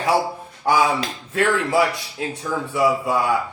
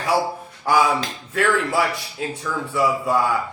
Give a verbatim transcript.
help um, very much in terms of uh,